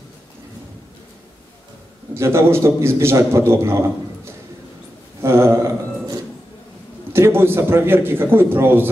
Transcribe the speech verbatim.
для того, чтобы избежать подобного. Требуются проверки, какой браузер,